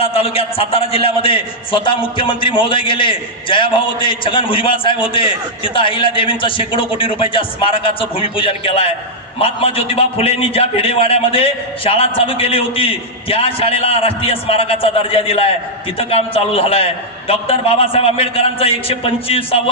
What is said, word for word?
तालुक्यात सातारा जिल्ह्यामध्ये स्वतः मुख्यमंत्री महोदय गेले, जयाभाऊ होते, छगन भुजबळ साहेब होते, तिथं अहिल्या देवींचं शेकडो कोटी रुपयाच्या स्मारकाचं भूमिपूजन केलंय। महात्मा ज्योतिबा फुलेंनी ज्या भिडेवाड्यामध्ये शाळा चालू केली होती त्या शाळेला राष्ट्रीय स्मारकाचा दर्जा दिलाय, तिथं काम चालू झालंय। डॉक्टर बाबासाहेब आंबेडकरांचं एकशे पंचवीसावं